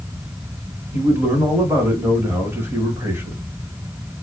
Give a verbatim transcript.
He would learn all about it, no doubt, if he were patient.